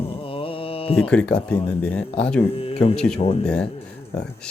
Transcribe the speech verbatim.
베이커리 카페 있는데 아주 경치 좋은데